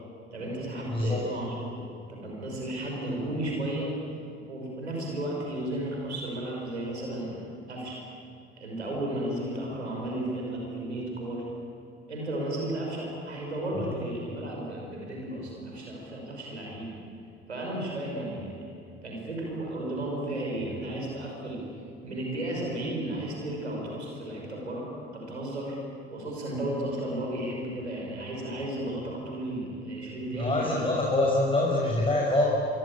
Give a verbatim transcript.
طب أنت سحبت بالضبط. آه، طب ما تنزّل حد هجومي شوية، وفي نفس الوقت يوزن لك نُص الملعب زي مثلًا قفشة. أنت أول ما نزّلت أكرم عمّال يفرد لك كمية كور، أنت لو نزّلت قفشة هيدوّر لك الملعب ب برجله أصلًا. قفشة قفشة قفشة لعيب. فأنا مش فاهم يعني كان فكره أو دماغه فيها إيه؟ أنت عايز تقفّل من الدقيقة سبعين عايز ترجع وتبسط لعيبتك ورا؟ أنت بتهزر؟ قصاد صن داونز أصلًا اللي هو بيحب كده يعني عايز عايز يضغطك طول ال العشرين دقيقة. آه، عايز يضغطك، هو صن داونز مش دفاعي خالص.